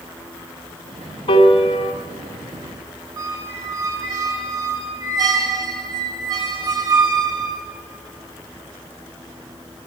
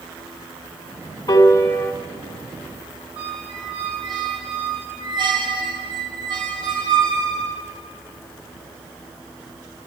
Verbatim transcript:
(no speech)